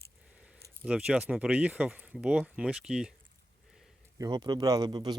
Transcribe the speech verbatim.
завчасно приїхав, бо мишки його прибрали би без